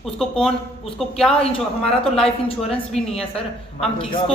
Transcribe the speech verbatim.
उसको कौन उसको क्या इंश्योरेंस, हमारा तो लाइफ इंश्योरेंस भी नहीं है सर, हम किसको